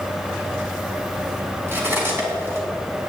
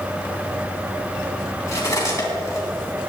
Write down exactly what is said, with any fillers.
(no speech)